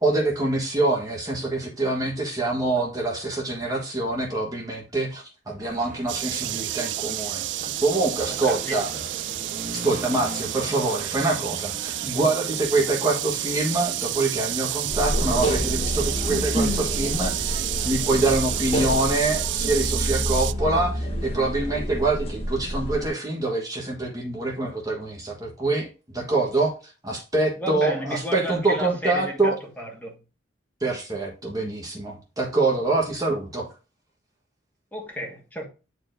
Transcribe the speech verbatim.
Ho delle connessioni, nel senso che effettivamente siamo della stessa generazione, probabilmente abbiamo anche una sensibilità in comune. Comunque, ascolta, ascolta Marzio, per favore, fai una cosa, guardati te quei tre quattro film, dopodiché al mio contatto, una volta che hai visto tutti quei tre quattro film, mi puoi dare un'opinione sia di Sofia Coppola e probabilmente guardi che tu ci sono due o tre film dove c'è sempre Bill Murray come protagonista, per cui, d'accordo? Va Aspetto, bene, mi guardo aspetto un anche tuo la serie del contatto. Gattopardo. Perfetto, benissimo. D'accordo, allora ti saluto. Ok, ciao.